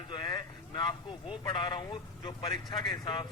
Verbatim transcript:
जो है मैं आपको वो पढ़ा रहा हूँ जो परीक्षा के हिसाब